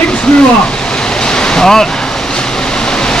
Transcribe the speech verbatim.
Ja.